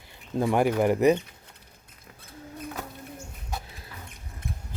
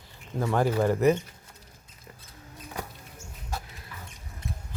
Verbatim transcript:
இந்த மாதிரி வருது.